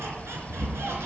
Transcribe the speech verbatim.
(no speech)